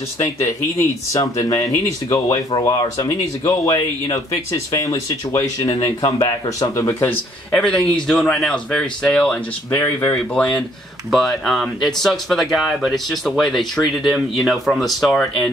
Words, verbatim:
just think that he needs something, man. He needs to go away for a while or something. He needs to go away, you know, fix his family situation and then come back or something, because everything he's doing right now is very stale and just very, very bland. But um, it sucks for the guy, but it's just the way they treated him, you know, from the start. And